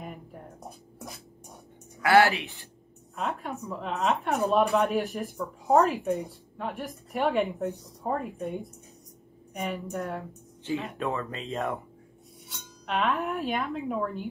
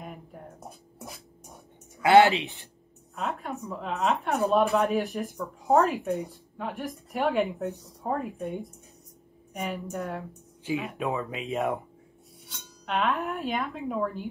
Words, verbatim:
And uh, ideas. I come from. Uh, I found a lot of ideas just for party foods, not just tailgating foods, but party foods. And um, she ignored me, yo. Ah, uh, yeah, I'm ignoring you.